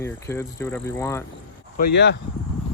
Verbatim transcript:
your kids, do whatever you want. But yeah,